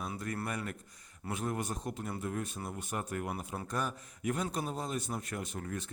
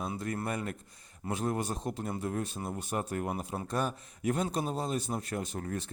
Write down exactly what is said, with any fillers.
Андрій Мельник, можливо, захопленням дивився на вусатого Івана Франка. Євген Коновалець навчався у Львівській